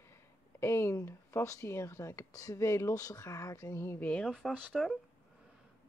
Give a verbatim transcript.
één vast hierin gedaan. Ik heb twee losse gehaakt en hier weer een vaste.